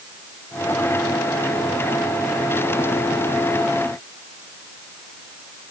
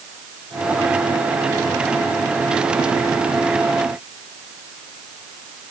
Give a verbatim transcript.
(no speech)